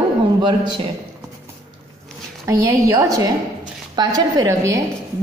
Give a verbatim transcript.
Homework છે. અહીંયા ય છે, પાછળ ફેરવીએ